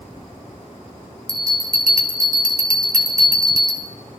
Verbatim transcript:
(no speech)